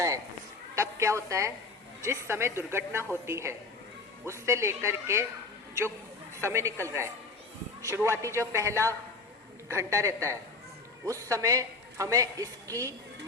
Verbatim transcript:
तब क्या होता है, जिस समय दुर्घटना होती है उससे लेकर के जो समय निकल रहा है, शुरुआती जो पहला घंटा रहता है उस समय हमें इसकी